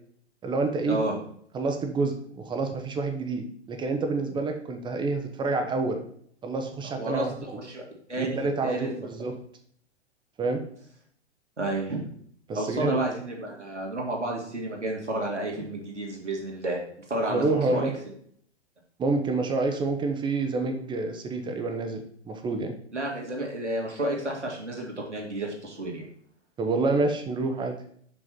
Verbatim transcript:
اللي هو أنت إيه، اه. خلّصت الجزء وخلاص ما فيش واحد جديد، لكن أنت بالنسبة لك كنت ه إيه، هتتفرّج على الأول، خلّص وخُش على التاني على ورثت طول، واخش بقى التاني والتالت على طول، والتالت و... بالضبط، فاهم؟ ايوه. بس خلصانه بقى، جامد. عايزين نبقى نروح مع بعض السينما كده، نتفرج على اي فيلم جديد باذن الله، نتفرج على مثلا نروح مشروع آه، اكس. ممكن مشروع إكس، وممكن في ذا ميج ثلاثة تقريبًا نازل المفروض يعني. لا زمان مشروع اكس احسن عشان نازل بتقنيات جديده في التصوير يعني. طب والله ماشي نروح عادي.